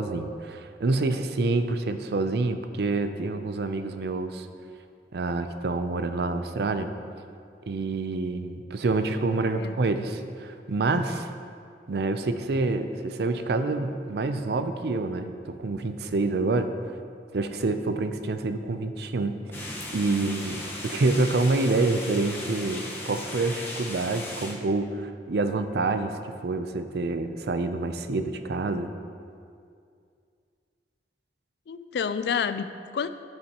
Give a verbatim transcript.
sozinho. Eu não sei se cem por cento sozinho, porque tem alguns amigos meus ah, que estão morando lá na Austrália e possivelmente eu vou morar junto com eles. Mas, né, eu sei que você, você saiu de casa mais nova que eu, né? Tô com vinte e seis agora. Eu acho que você falou pra mim que você tinha saído com vinte e um. E eu queria trocar uma ideia diferente. Qual foi a dificuldade, qual, ou, e as vantagens que foi você ter saído mais cedo de casa? Então, Gabi, quando